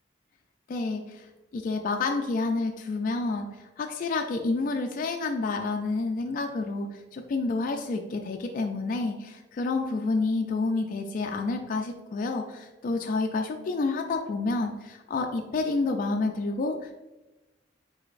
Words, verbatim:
네. 이게 '마감 기한을 두면 확실하게 임무를 수행한다.'라는 생각으로 쇼핑도 할 수 있게 되기 때문에 그런 부분이 도움이 되지 않을까 싶고요. 또 저희가 쇼핑을 하다 보면 어 이 패딩도 마음에 들고